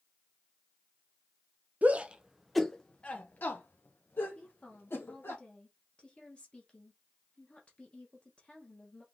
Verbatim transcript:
Be phoned all the day to hear him speaking, and not to be able to tell him of my...